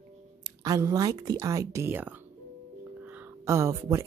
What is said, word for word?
I like the idea of what